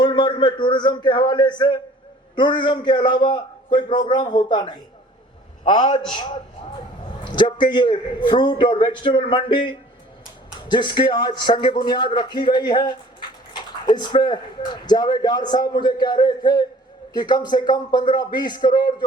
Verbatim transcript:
गुलमर्ग में टूरिज्म के हवाले से टूरिज्म के अलावा कोई प्रोग्राम होता नहीं। आज जबकि ये फ्रूट और वेजिटेबल मंडी जिसकी आज संग बुनियाद रखी गई है, इस पे जावेद डार साहब मुझे कह रहे थे कि कम से कम पंद्रह बीस करोड़ जो